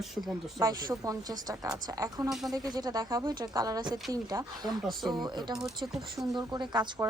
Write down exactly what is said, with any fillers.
বাইশশো পঞ্চাশ টাকা। আচ্ছা এখন আপনাদেরকে যেটা দেখাবো, এটার কালার আছে তিনটা। তো এটা হচ্ছে খুব সুন্দর করে কাজ করা